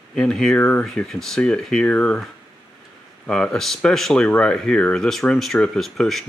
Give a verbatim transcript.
in here. You can see it here, uh, especially right here. This rim strip is pushed